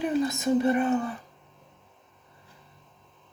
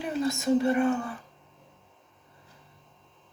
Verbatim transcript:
Я насобирала.